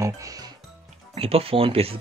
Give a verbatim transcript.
இப்போ ஃபோன்பே